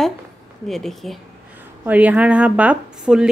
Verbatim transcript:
ये देखिए। और यहाँ रहा बाप फुल्ली